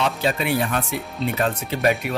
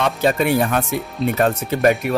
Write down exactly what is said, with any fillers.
आप क्या करें, यहाँ से निकाल सके बैटरी